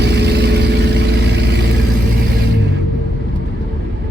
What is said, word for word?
(no speech)